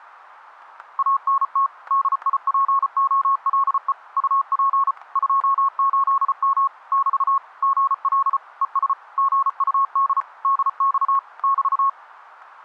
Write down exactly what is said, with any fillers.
(no speech)